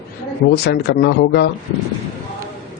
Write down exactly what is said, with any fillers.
वो सेंड करना होगा।